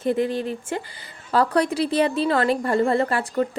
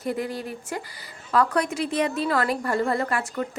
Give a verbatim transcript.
খেতে দিয়ে দিচ্ছে। অক্ষয় তৃতীয়ার দিন অনেক ভালো ভালো কাজ করতে